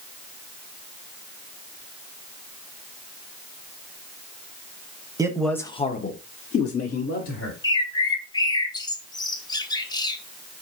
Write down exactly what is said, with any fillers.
It was horrible. He was making love to her.